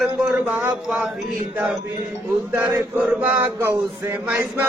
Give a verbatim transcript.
করবা পাপি তবে উদ্ধার করবা গৌসে মাইজমা